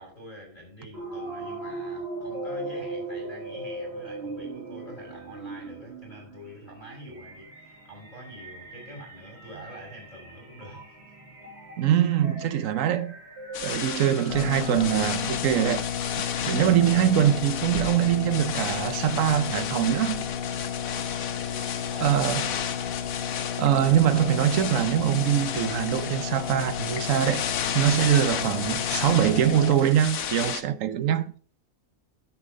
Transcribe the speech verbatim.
Tôi là định đi một tuần rồi nhưng mà không có giới hạn tại đang nghỉ hè, với lại công việc của tôi có thể làm online được á, cho nên tôi thoải mái ví dụ là đi. Ông có nhiều cái kế hoạch nữa, tôi ở lại thêm tuần nữa cũng được. Ừm, thế thì thoải mái đấy. Vậy đi chơi vẫn chơi hai tuần là ok rồi đấy. Nếu mà đi hai tuần thì có nghĩa ông lại đi thêm được cả Sapa, Hải Phòng nữa. Ờ, ờ, nhưng mà tôi phải nói trước là nếu mà ông đi từ Hà Nội lên Sapa thì hơi xa đấy. Nó sẽ rơi vào khoảng sáu bảy tiếng ô tô đấy nhá. Thì ông sẽ phải cân nhắc.